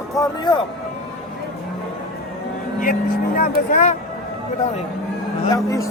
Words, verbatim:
Karlı yok. yetmiş milyon bize bu da ne? Ya iş